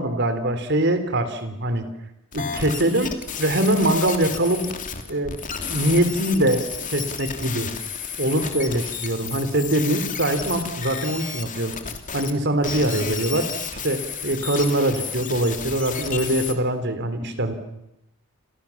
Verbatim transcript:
galiba şeye karşıyım, hani keselim ve hemen mangal yakalım e, niyetiyle kesmek gibi olursa eleştiriyorum. Hani sen dediğiniz gayet mantıklı, zaten onun için yapıyorum. Hani insanlar bir araya geliyorlar, işte e, karınlar acıkıyor, dolayısıyla zaten öğleye kadar ancak hani işlem